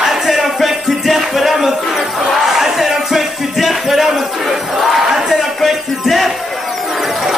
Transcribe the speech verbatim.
I said I'm fresh to death, but I'm a. I said I'm fresh to death, but I'm a. I said I'm fresh to death.